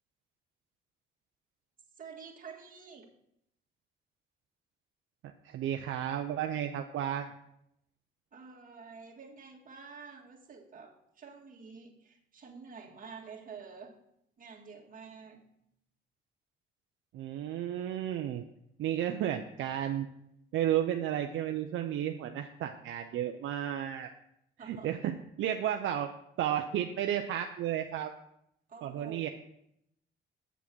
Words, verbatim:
สวัสดีโทนี่สวัสดีครับว่าไงครับกวางเอ้ยเป็นไงบ้างรู้สึกแบบช่วงนี้ฉันเหนื่อยมากเลยเธองานเยอะมากอืมนี่ก็เหมือนกันไม่รู้เป็นอะไรก็ไม่รู้ช่วงนี้หัวหน้าสั่งงานเยอะมากเรียกเรียกว่าเสาร์เสาร์อาทิตย์ไม่ได้พักเลยครับโอ้โหของโทนี่